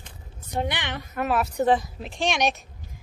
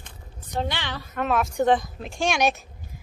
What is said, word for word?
So now I'm off to the mechanic